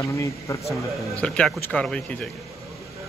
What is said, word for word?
कानूनी तर्क संगत। सर क्या कुछ कार्रवाई की जाएगी?